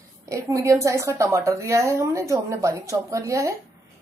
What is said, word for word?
एक medium size का टमाटर लिया है हमने, जो हमने बारीक चॉप कर लिया है।